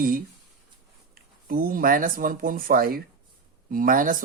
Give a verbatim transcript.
to minus one point five minus